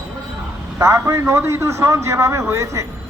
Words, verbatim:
তারপরে নদী দূষণ যেভাবে হয়েছে